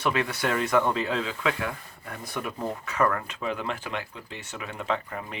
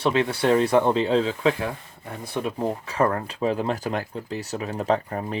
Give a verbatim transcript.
This will be the series that will be over quicker and sort of more current, where the MetaMech would be sort of in the background.